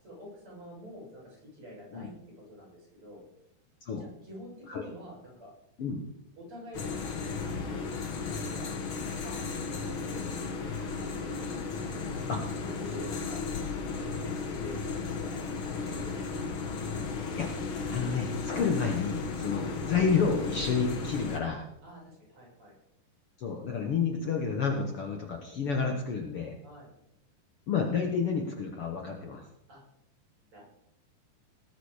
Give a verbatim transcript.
その奥様もなんか好き嫌いがないっうん。てことなんですけど、じゃ、そう。基本的にはは、なんか、うん。お互いが好きなものに関しては、まあ、その、あ、共通というか、共通して作ったりとかするんですか？いや、あのね、作る前に、その、材料を一緒に切るから、ああ、確かに、はいはい。そう、だからニンニク使うけど何個使うとか聞きながら作るんで、はい。まあ、大体何作るかは分かってます。あ、なるほど。